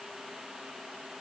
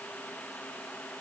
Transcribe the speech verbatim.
(no speech)